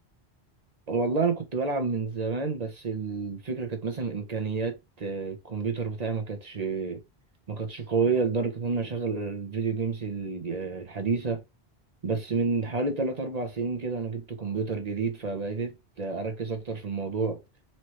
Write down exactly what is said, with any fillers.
والله انا كنت بلعب من زمان، بس الفكره كانت مثلا امكانيات آه، الكمبيوتر بتاعي ما كانتش ما كانتش قويه لدرجه ان انا اشغل الفيديو جيمز ال- الحديثه. بس من حوالي ثلاث اربع سنين كده انا جبت كمبيوتر جديد، فبقيت اركز اكتر في الموضوع.